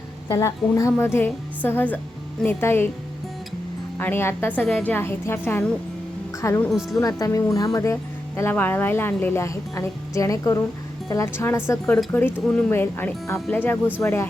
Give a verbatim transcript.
त्याला उन्हामध्ये सहज नेता येईल. आणि आता सगळ्या ज्या आहेत ह्या फॅन खालून उचलून आता मी उन्हामध्ये त्याला वाळवायला आणलेले आहेत आणि जेणेकरून त्याला छान असं कडकडीत ऊन मिळेल आणि आपल्या ज्या घोसवड्या